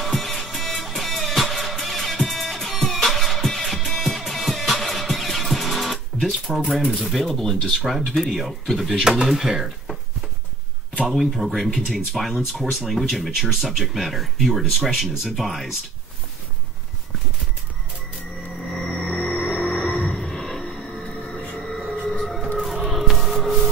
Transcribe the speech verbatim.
This program is available in described video for the visually impaired. The following program contains violence, coarse language, and mature subject matter. Viewer discretion is advised.